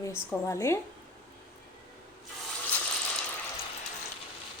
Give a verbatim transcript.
వేసుకోవాలి.